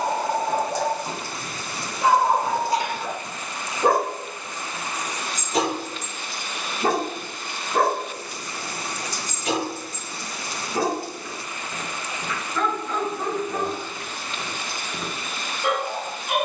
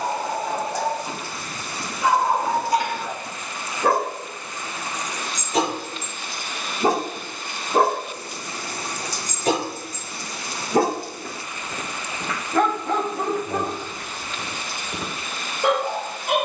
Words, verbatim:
(no speech)